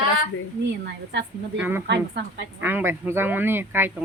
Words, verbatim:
त्रास दे. Ні, навіть, царський меди, я каймо сам, каймо. Ангбе, узамони, кайто.